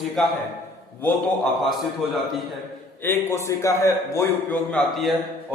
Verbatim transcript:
कोशिका है वो तो अपाशित हो जाती है, एक कोशिका है वो उपयोग में आती है